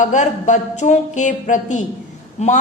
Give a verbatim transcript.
अगर बच्चों के प्रति